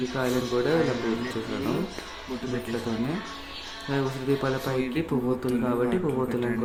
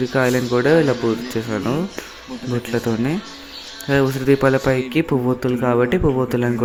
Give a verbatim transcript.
కాయలను కూడా ఇలా పూర్తి చేశాను బొట్లతోనే. ఉసిరి దీపాలపైకి పువ్వొత్తులు కాబట్టి పువ్వొత్తులను